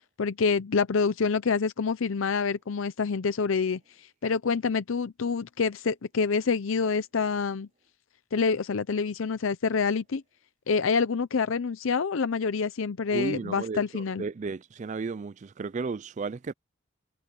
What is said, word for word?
porque la producción lo que hace es como filmar a ver cómo esta gente sobrevive. Pero cuéntame, tú, tú que, se- que ves seguido esta tele, o sea, la televisión, o sea, este reality, eh, ¿hay alguno que ha renunciado o la mayoría siempre Uy, va no, de hasta el hecho, final? de, de hecho sí han habido muchos. Creo que lo usual es que